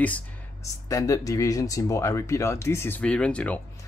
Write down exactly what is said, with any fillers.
this standard deviation symbol. I repeat, uh, this is variance, you know.